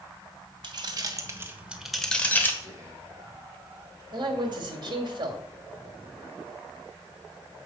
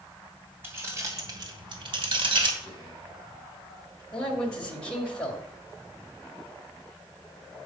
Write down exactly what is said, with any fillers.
And I went to see King Philip.